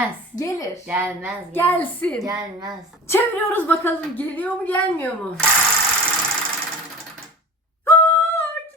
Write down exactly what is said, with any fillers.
Gelir. Gelmez. Gelsin. Gelmez. Çeviriyoruz bakalım, geliyor mu gelmiyor mu?